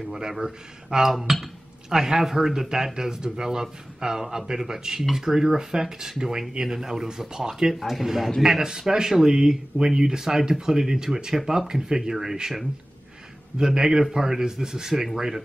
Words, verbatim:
whatever. Um, I have heard that that does develop uh, a bit of a cheese grater effect going in and out of the pocket. I can imagine. And especially when you decide to put it into a tip-up configuration, the negative part is this is sitting right at